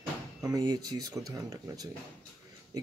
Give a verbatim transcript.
हमें ये चीज़ को ध्यान रखना चाहिए।